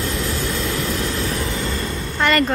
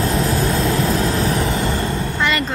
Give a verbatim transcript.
Parang